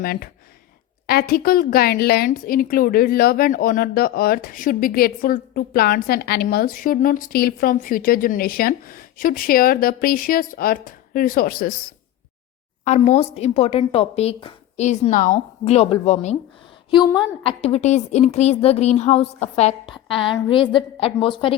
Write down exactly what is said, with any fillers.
Ethical guidelines included love and honor the earth, should be grateful to plants and animals, should not steal from future generations, should share the precious earth resources. Our most important topic is now global warming. Human activities increase the greenhouse effect and raise the atmospheric